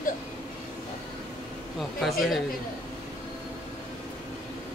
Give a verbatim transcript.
哦，还是黑的。